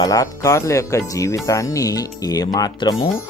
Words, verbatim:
బలాత్కారుల యొక్క జీవితాన్ని ఏమాత్రము